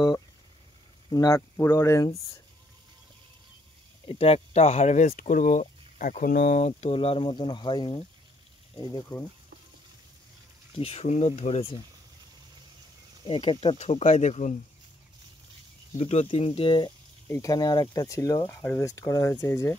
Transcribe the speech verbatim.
Nagpur orange, এটা একটা harvest করব, এখনো তোলার মতন হয়নি। এই দেখুন কি সুন্দর ধরেছে, এক একটা থোকায় দেখুন দুটো তিনটে, এইখানে আর একটা ছিল হারভেস্ট করা হয়েছে। এই যে